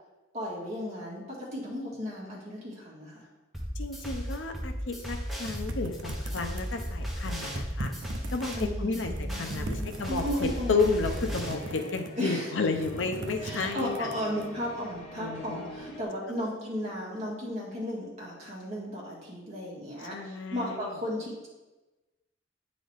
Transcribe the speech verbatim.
ปล่อยไว้อย่างนั้นปกติต้องรดน้ำอาทิตย์ละกี่ครั้งนะคะจริงๆก็อาทิตย์ละครั้งถึงสองครั้งแล้วแต่สายพันธุ์นะคะกระบองเพชรเขามีหลายสายพันธุ์นะไม่ใช่กระบองเพชรตุ้มแล้วคือกระบองเพชรอย่างอื่นอะไรอย่างไม่ไม่ใช่อ๋ออ๋อนึกภาพออกภาพออกแต่ว่าน้องกินน้ำน้องกินน้ำแค่หนึ่งอ่าครั้งหนึ่งต่ออาทิตย์อะไรอย่างเงี้ยใช่เหมาะกับคนที่